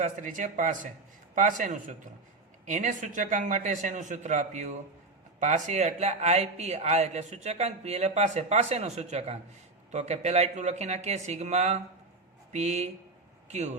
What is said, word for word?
શાસ્ત્રી છે પાસે પાસેનું સૂત્ર એને સૂચકાંક માટે શેનું સૂત્ર આપ્યું પાસે એટલે આઈ પી આ એટલે સૂચકાંક પી એટલે પાસે પાસેનો સૂચકાંક તો કે પેલા એટલું લખી નાખીએ સિગ્મા પી ક્યુ